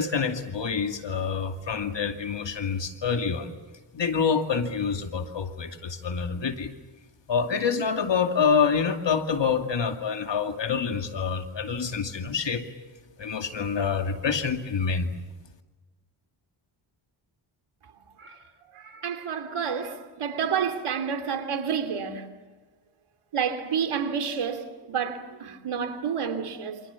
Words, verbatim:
disconnects boys uh, from their emotions early on. They grow up confused about how to express vulnerability. Uh, it is not about uh, you know talked about enough and how adolescents uh, adolescents you know shape emotional uh, repression in men. And for girls, the double standards are everywhere. Like be ambitious, but not too ambitious.